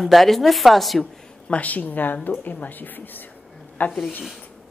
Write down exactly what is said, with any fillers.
Andares não é fácil, mas xingando é mais difícil. Acredite.